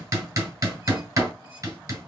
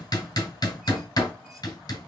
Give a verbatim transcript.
(no speech)